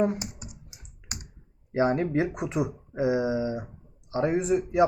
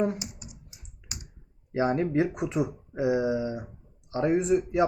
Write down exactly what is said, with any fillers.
Yani bir kutu. Ee, arayüzü yap.